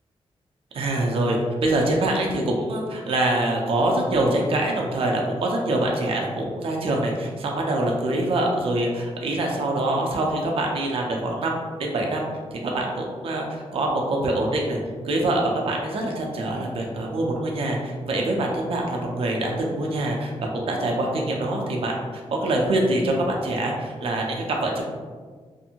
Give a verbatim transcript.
À, rồi, bây giờ trên mạng ấy thì cũng là có rất nhiều tranh cãi, đồng thời là cũng có rất nhiều bạn trẻ cũng ra trường này, xong bắt đầu là cưới vợ, rồi ý là sau đó sau khi các bạn đi làm được khoảng năm đến bảy năm thì các bạn cũng, a, có một công việc ổn định này, cưới vợ và các bạn ấy rất là trăn trở là việc, ờ, mua một ngôi nhà. Vậy với bản thân bạn là một người đã từng mua nhà và cũng đã trải qua kinh nghiệm đó thì bạn có cái lời khuyên gì cho các bạn trẻ là những cái cặp vợ chồng